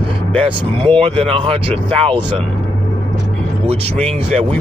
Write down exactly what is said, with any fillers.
That's more than one hundred thousand, which means that we